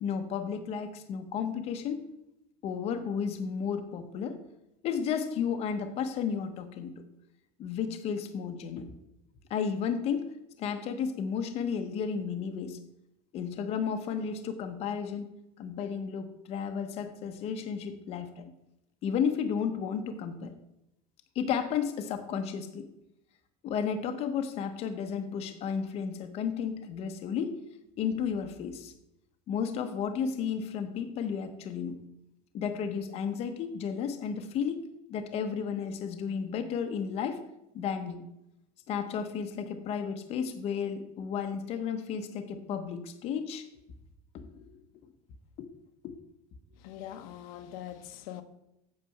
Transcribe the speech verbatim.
No public likes, no competition over who is more popular. It's just you and the person you are talking to, which feels more genuine. I even think Snapchat is emotionally healthier in many ways. Instagram often leads to comparison, comparing look, travel, success, relationship, lifestyle. Even if you don't want to compare, it happens subconsciously. When I talk about Snapchat doesn't push a influencer content aggressively into your face. Most of what you see in from people you actually know. That reduce anxiety, jealous, and the feeling that everyone else is doing better in life than you. Snapchat feels like a private space where while Instagram feels like a public stage. Yeah, uh, that's uh,